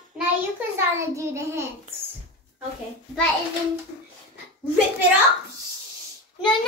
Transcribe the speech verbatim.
Now you can start to do the hints. Okay. But and then rip it off. No, no.